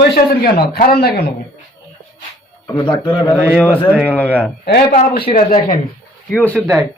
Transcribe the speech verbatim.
পয়সা আছেন কেন খারাপ না কেন আপনি ডাক্তারের এই অবস্থা হয়ে গেল গা এই পাড়াপড়শিরা দেখেন কি ওষুধ দেয়